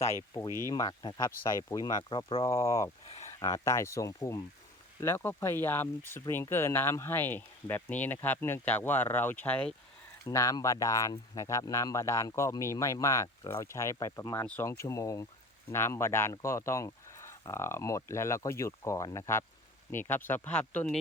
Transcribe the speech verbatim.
ใส่ปุ๋ยหมักนะครับใส่ปุ๋ยหมักรอบๆใต้ทรงพุ่มแล้วก็พยายามสปริงเกอร์น้ำให้แบบนี้นะครับเนื่องจากว่าเราใช้น้ำบาดาลนะครับน้ำบาดาลก็มีไม่มากเราใช้ไปประมาณสองชั่วโมงน้ำบาดาลก็ต้องเอ่อหมดแล้วเราก็หยุดก่อนนะครับนี่ครับสภาพต้นนี้